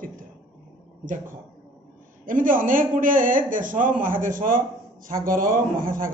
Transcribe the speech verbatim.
ଇତ୍ୟାଦି। ଦେଖ ଏମିତି ଅନେକ ଗୁଡ଼ିଏ ଦେଶ ମହାଦେଶ ସାଗର ମହାସାଗର